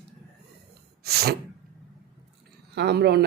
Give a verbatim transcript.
I'm Rona.